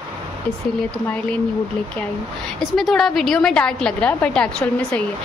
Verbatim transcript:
इसीलिए तुम्हारे लिए न्यूड लेके आई हूँ। इसमें थोड़ा वीडियो में डार्क लग रहा है बट एक्चुअल में सही है।